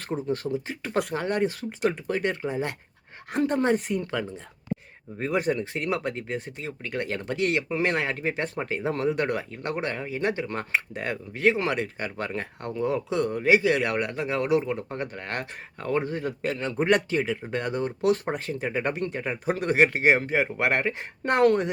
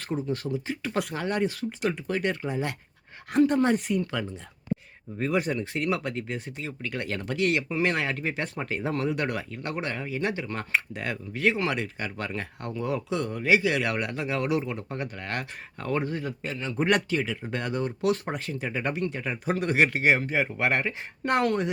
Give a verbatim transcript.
கொடுக்கணும் சொல்லுங்கள். திருட்டு பசங்க எல்லாரையும் சுட்டு தொட்டு போயிட்டே இருக்கலாம்ல, அந்த மாதிரி சீன் பண்ணுங்கள். விவர்ஸ், எனக்கு சினிமா பற்றி பேசுறதுக்கே பிடிக்கல. என்னை பற்றி எப்போவுமே நான் யார்ட்டையுமே பேச மாட்டேன், இதான் முதல் தடவை. இருந்தால் கூட என்ன தெரியுமா, இந்த விஜயகுமார் இருக்கார் பாருங்கள், அவங்க லேக் ஏரியாவில் அதாங்க வடூர் கோட்டை பக்கத்தில் ஒரு குட்லக் தியேட்டர், அது ஒரு post production theatre, dubbing theatre திறந்து வைக்கிறதுக்கு எம்ஜிஆர் வராரு. நான் அவங்க